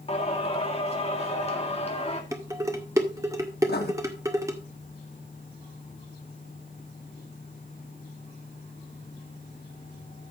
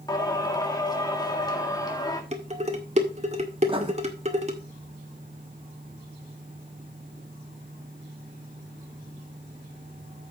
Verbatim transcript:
(no speech)